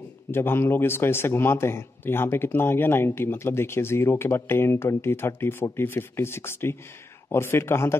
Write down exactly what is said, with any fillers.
जब हम लोग इसको इससे घुमाते हैं तो यहाँ पे कितना आ गया नाइन्टी, मतलब देखिए जीरो के बाद ten, twenty, thirty, forty, fifty, sixty और फिर कहाँ तक